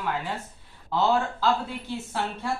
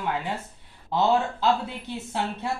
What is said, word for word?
minus, और अब देखिए संख्या